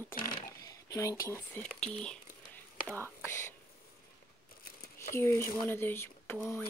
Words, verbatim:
nineteen fifty box. Here's one of those Boeing